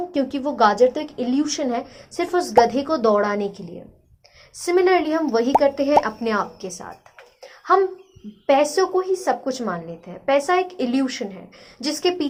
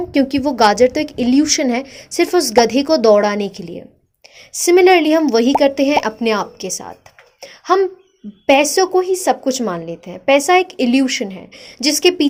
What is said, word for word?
क्योंकि वो गाजर तो एक इल्यूशन है सिर्फ उस गधे को दौड़ाने के लिए। सिमिलरली हम वही करते हैं अपने आप के साथ। हम पैसों को ही सब कुछ मान लेते हैं। पैसा एक इल्यूशन है जिसके पीछे